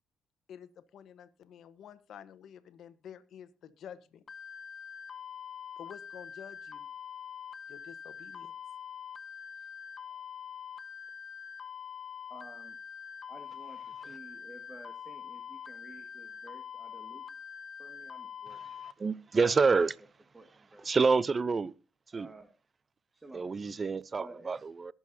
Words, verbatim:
It is appointed unto man one sign to live, and then there is the judgment. But what's going to judge you? Your disobedience. Um, I just wanted to see if uh, Saint, if you can read this verse out of Luke for me. I'm at work, so Yes, sir. just supporting brother. Shalom to the room, too. Uh, Uh, shalom. we just saying talking Uh, about it's the word.